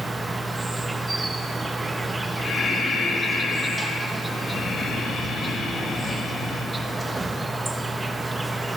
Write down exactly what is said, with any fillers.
(no speech)